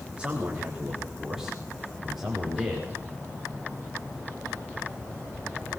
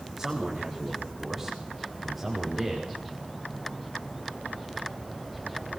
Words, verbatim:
Someone had to look, of course, and someone did.